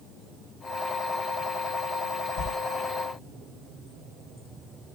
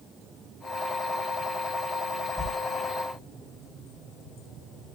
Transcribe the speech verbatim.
(no speech)